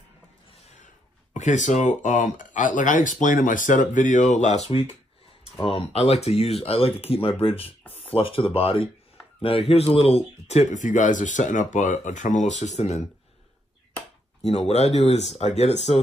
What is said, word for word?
Okay, so um, I, like I explained in my setup video last week, um, I like to use, I like to keep my bridge flush to the body. Now, here's a little tip if you guys are setting up a, a tremolo system, and you know what I do is I get it so